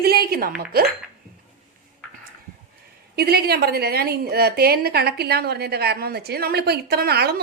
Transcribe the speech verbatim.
ഇതിലേക്ക് നമുക്ക് ഇതിലേക്ക് ഞാൻ പറഞ്ഞില്ല, ഞാൻ തേനിന് കണക്കില്ല എന്ന് പറഞ്ഞതിന്റെ കാരണം എന്ന് വെച്ച് കഴിഞ്ഞാൽ നമ്മളിപ്പോൾ ഇത്ര നാളൊന്നും